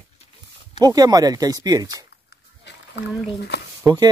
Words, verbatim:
Por que, Marielle, que é Spirit? O nome dele. Por quê?